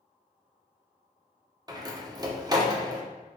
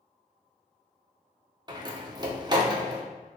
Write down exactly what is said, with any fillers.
(no speech)